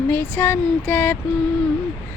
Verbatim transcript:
ให้ฉันเจ็บ